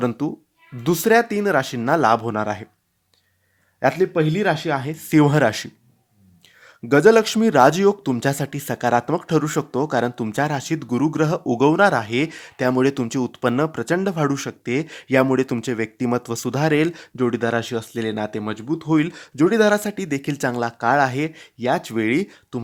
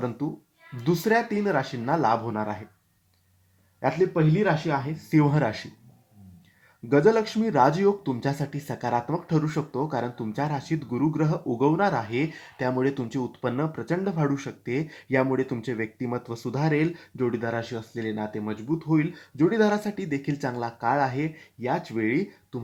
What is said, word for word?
परंतु दुसऱ्या तीन राशींना लाभ होणार आहे. यातली पहिली राशी आहे सिंह राशी. गजलक्ष्मी राजयोग तुमच्यासाठी सकारात्मक ठरू शकतो, कारण तुमच्या राशीत गुरुग्रह उगवणार आहे. त्यामुळे तुमचे उत्पन्न प्रचंड वाढू शकते. यामुळे तुमचे व्यक्तिमत्व सुधारेल. जोडीदाराशी असलेले नाते मजबूत होईल. जोडीदारासाठी देखील चांगला काळ आहे. याच वेळी